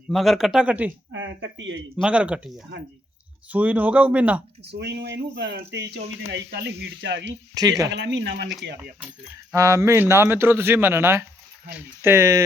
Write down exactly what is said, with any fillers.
ਮਗਰ ਕੱਟਾ ਕੱਟੀ ਕੱਟੀ ਹੈ ਜੀ ਮਗਰ ਕੱਟੀ ਆ ਹਾਂਜੀ ਸੂਈ ਨੂੰ ਹੋ ਗਿਆ ਮਹੀਨਾ ਸੂਈ ਨੂੰ ਇਹਨੂੰ ਤੇਈ ਚੌਵੀ ਦਿਨ ਆਈ ਕੱਲ ਹੀਟ ਚ ਆ ਗਈ ਠੀਕ ਹੈ ਅਗਲਾ ਮਹੀਨਾ ਮੰਨ ਕੇ ਆਵੇ ਆਪਣੇ ਕੋਲ ਹਾਂ ਮਹੀਨਾ ਮਿੱਤਰੋ ਤੁਸੀਂ ਮੰਨਣਾ ਹੈ ਹਾਂਜੀ ਤੇ